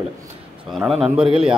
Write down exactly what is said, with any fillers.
so அதனால் நண்பர்கள்